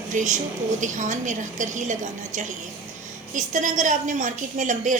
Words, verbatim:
Ratio को ध्यान में रखकर ही लगाना चाहिए। इस तरह अगर आपने मार्केट में लंबे